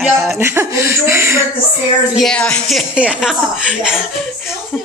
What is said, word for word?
Yeah, and George were at the stairs. Yeah, yeah. yeah.